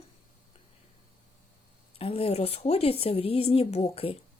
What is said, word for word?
але розходяться в різні боки.